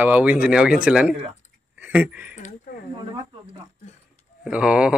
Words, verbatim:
ఊహించి ఊహించాలని